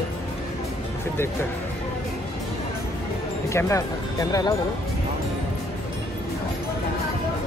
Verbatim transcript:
फिर देखते हैं। कैमरा कैमरा अलाउड है ना?